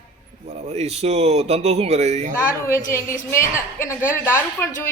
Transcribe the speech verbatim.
બરાબર. એ શું ધંધો શું કરે છે? દારૂ વેચે. ઇંગ્લિશ મેન કે ઘરે દારૂ પણ જોઈએ.